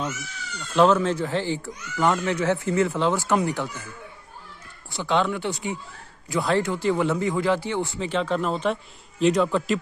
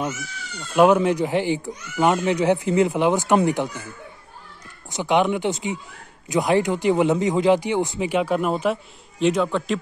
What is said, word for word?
Flower में जो है एक प्लांट में जो है फीमेल फ्लावर्स कम निकलते हैं। उसका कारण है तो उसकी जो हाइट होती है वो लंबी हो जाती है। उसमें क्या करना होता है, ये जो आपका टिप